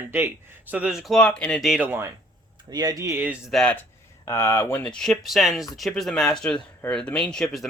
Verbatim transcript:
date. So there's a clock and a data line. The idea is that uh, when the chip sends, the chip is the master, or the main chip is the